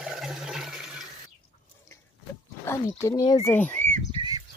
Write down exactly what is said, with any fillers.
পানিতে নিয়ে যাই।